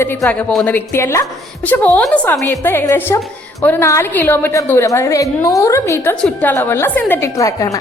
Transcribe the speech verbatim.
ാക്കി പോകുന്ന വ്യക്തിയല്ല. പക്ഷെ പോകുന്ന സമയത്ത് ഏകദേശം ഒരു നാല് കിലോമീറ്റർ ദൂരം, അതായത് എണ്ണൂറ് മീറ്റർ ചുറ്റളവുള്ള സിന്തറ്റിക് ട്രാക്കാണ്.